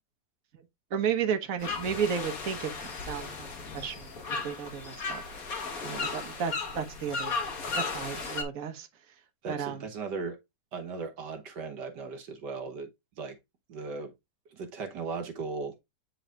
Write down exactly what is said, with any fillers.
Or maybe they're trying to maybe they would think it sounds more professional because they know they messed up. Uh, that that's that's the other that's my real guess. But, That's a um that's another another odd trend I've noticed as well that, like, the the technological